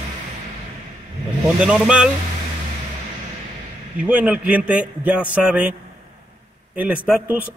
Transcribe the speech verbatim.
Responde normal. Y bueno, el cliente ya sabe el estatus